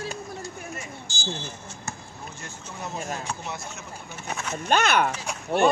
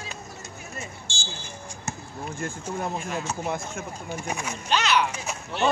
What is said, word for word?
Yung Jesse ito, wala mong sinabi, pumasok siya, ba't ito nandyan? Hala!